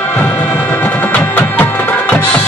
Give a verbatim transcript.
(no speech)